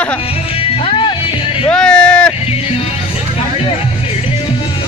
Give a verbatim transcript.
Hey!